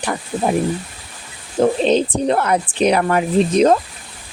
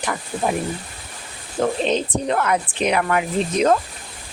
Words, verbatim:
থাকতে পারিনি। তো এই ছিল আজকের আমার ভিডিও।